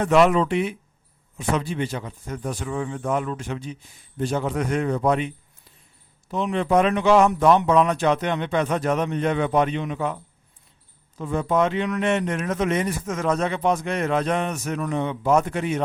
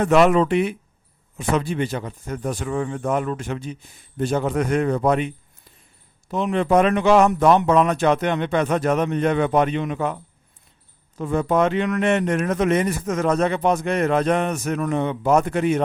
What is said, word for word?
दाल रोटी और सब्जी बेचा करते थे, दस रुपये में दाल रोटी सब्जी बेचा करते थे व्यापारी। तो उन व्यापारियों ने कहा हम दाम बढ़ाना चाहते हैं, हमें पैसा ज़्यादा मिल जाए। व्यापारियों ने कहा, तो व्यापारियों ने निर्णय तो ले नहीं सकते थे, राजा के पास गए, राजा से उन्होंने बात करी।